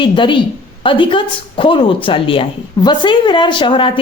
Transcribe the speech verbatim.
दरी अधिकच खोल होत चालली आहे. वसई विरार शहरातील